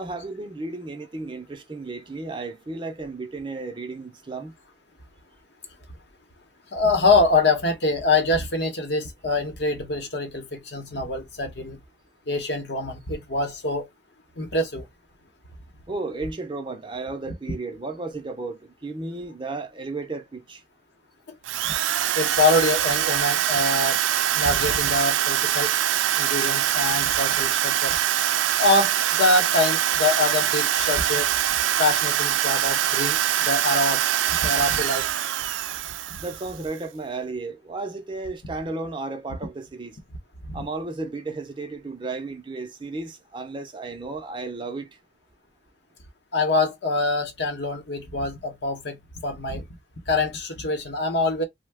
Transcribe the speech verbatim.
Have you been reading anything interesting lately? I feel like I'm bit in a reading slump. Uh, oh, uh, definitely. I just finished this uh, incredible historical fiction novel set in ancient Roman. It was so impressive. Oh, ancient Roman. I love that period. What was it about? Give me the elevator pitch. It followed a young woman uh, navigating the political ingredients and social structure of the time. The other did such a fascinating job of bringing the era of era to life. That sounds right up my alley. Was it a standalone or a part of the series? I'm always a bit hesitated to dive into a series unless I know I love it. I was a standalone, which was a perfect for my current situation. I'm always